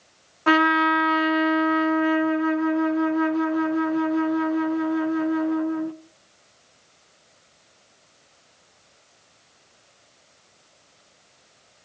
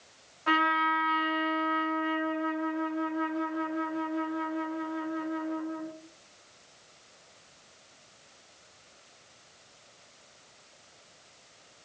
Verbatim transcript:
(no speech)